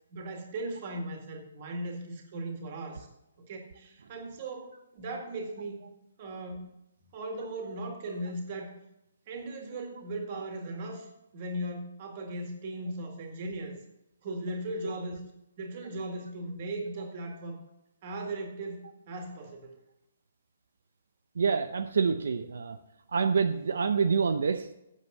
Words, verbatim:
but I still find myself mindlessly scrolling for hours. Okay, and so that makes me uh, all the more not convinced that individual willpower is enough when you are up against teams of engineers whose literal job is literal job is to make the platform as addictive as possible. Yeah, absolutely. Uh, I'm with I'm with you on this.